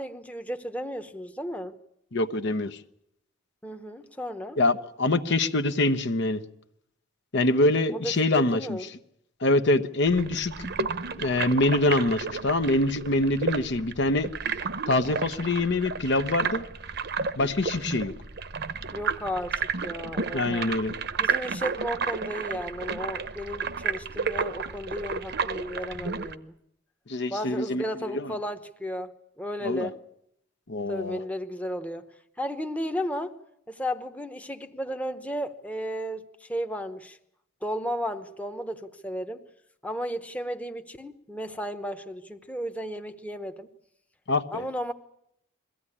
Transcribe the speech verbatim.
Gelince ücret ödemiyorsunuz değil mi? Yok, ödemiyorsun. Hı hı. Sonra? Ya ama keşke ödeseymişim yani. Yani böyle O da şeyle ücreti mi? anlaşmış. Evet evet, en düşük e, menüden anlaşmış, tamam mı? En düşük menü dediğim de şey, bir tane taze fasulye yemeği ve pilav vardı. Başka hiçbir şey yok. Yok artık ya. Oha. Aynen öyle. Bizim işletme o konuda iyi yani. Hani o benim çalıştığım yer o konuda iyi, onun hakkını veremem yani. Size Bazen istediğiniz ızgara yemekleri tavuk veriyor mu? falan çıkıyor. Öyleli. Valla. Tabii Oo. menüleri güzel oluyor. Her gün değil ama mesela bugün işe gitmeden önce eee, şey varmış. Dolma varmış. Dolma da çok severim. Ama yetişemediğim için mesaim başladı çünkü. O yüzden yemek yiyemedim. Ah Ama be. normal